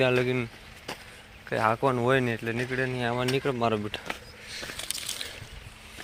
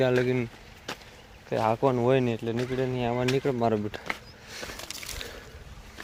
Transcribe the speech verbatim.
ત્યાં લગીને કંઈ હાંકવાનું હોય ને એટલે નીકળે નહીં. આમાં નીકળે મારો બેટા.